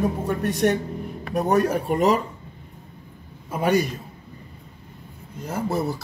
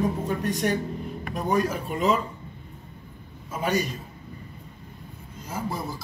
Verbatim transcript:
Un poco el pincel, me voy al color amarillo. Ya voy a buscar.